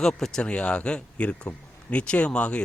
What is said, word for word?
பிரச்சனையாக இருக்கும், நிச்சயமாக